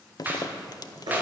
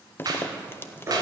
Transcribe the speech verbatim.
(no speech)